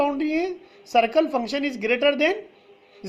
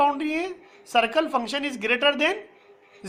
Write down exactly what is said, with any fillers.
boundary circle function is greater than